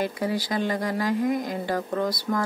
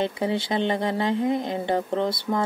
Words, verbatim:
side का निशान लगाना है एंड क्रॉस मार्क